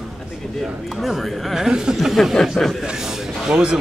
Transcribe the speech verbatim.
I think it did. Memory, all right. What was it?